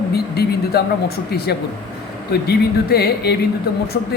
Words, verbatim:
D বিন্দুতে আমরা মোট শক্তি হিসাব করব। তো ডি বিন্দুতে এই বিন্দুতে মোট শক্তি